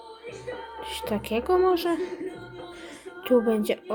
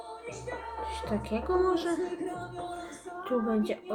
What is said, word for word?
Coś takiego może? Tu będzie